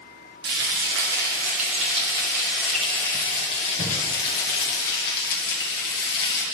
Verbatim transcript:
(no speech)